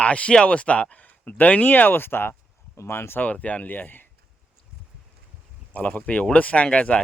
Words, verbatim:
अशी अवस्था, दयनीय अवस्था माणसावरती आणली आहे. मला फक्त एवढंच सांगायचं आहे.